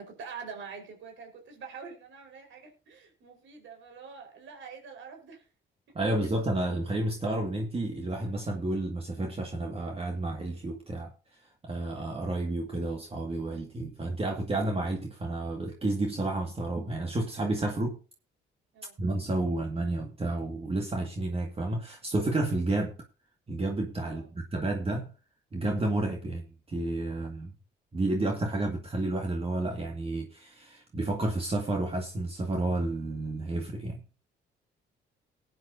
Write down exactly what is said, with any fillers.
كنت قاعده معاكي كده كنتش بحاول ان انا اعمل اي حاجه مفيده، فاللي هو لا ايه ده القرف ده. ايوه بالظبط، انا اللي مخليني مستغرب ان انت الواحد مثلا بيقول ما سافرش عشان ابقى قاعد مع عيلتي وبتاع، آه، قرايبي وكده واصحابي وعيلتي، فانت كنت قاعده مع عيلتك، فانا الكيس دي بصراحه مستغرب. يعني انا شفت صحابي سافروا اه. فرنسا والمانيا وبتاع ولسه عايشين هناك، فاهمه؟ بس هو الفكره في الجاب، الجاب بتاع اه. المرتبات ده، الجاب ده مرعب يعني. انت دي دي اكتر حاجه بتخلي الواحد اللي هو لا يعني بيفكر في السفر وحاسس ان السفر هو اللي هيفرق يعني.